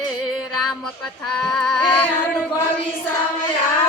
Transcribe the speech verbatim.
રામ કથા અનુભવી સમ્યા